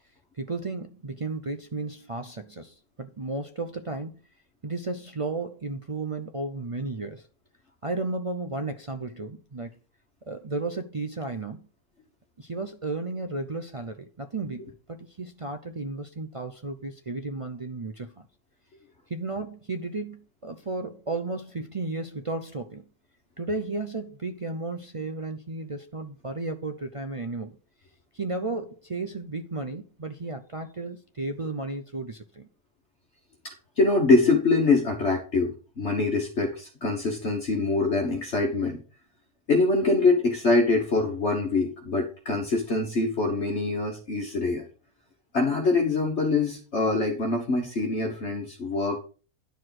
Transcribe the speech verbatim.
People think becoming rich means fast success, but most of the time it is a slow improvement over many years. I remember one example too. Like uh, there was a teacher I know. He was earning a regular salary, nothing big, but he started investing thousand rupees every month in mutual funds. He did not. He did it uh, for almost fifteen years without stopping. Today he has a big amount saved and he does not worry about retirement anymore. He never chased big money, but he attracted stable money through discipline. You know, discipline is attractive. Money respects consistency more than excitement. Anyone can get excited for one week, but consistency for many years is rare. Another example is uh, like one of my senior friends worked